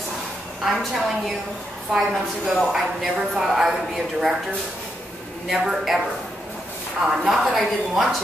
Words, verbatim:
I'm telling you, five months ago, I never thought I would be a director. Never, ever. Uh, not that I didn't want to.